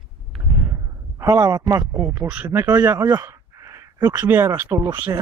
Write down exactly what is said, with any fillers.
Halavat makuupussit. Näköjään on jo yksi vieras tullut siihen.